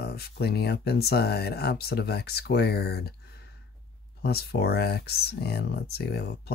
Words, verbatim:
of cleaning up inside, opposite of x squared, plus four x, and let's see, we have a plus